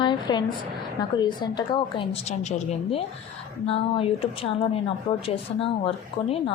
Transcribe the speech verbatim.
Hi friends, నాకు రీసెంట్గా ఒక ఇన్సిడెంట్ జరిగింది. నా యూట్యూబ్ ఛానల్లో నేను అప్లోడ్ చేసిన వర్క్ని